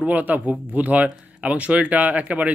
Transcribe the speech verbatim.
দুর্বলতা বোধ হয় এবং শরীরটা একেবারে